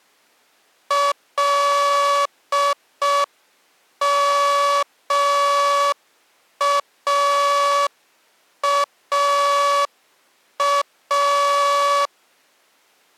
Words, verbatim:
(no speech)